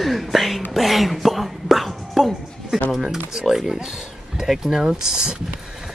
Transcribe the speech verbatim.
Bang, bang, boom, boom, boom. Gentlemen, ladies, take notes.